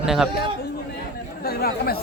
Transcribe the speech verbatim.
นะครับ